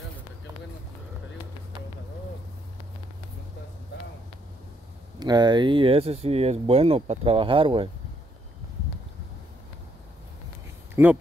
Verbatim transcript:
Ahí, ese sí es bueno para trabajar, güey. No.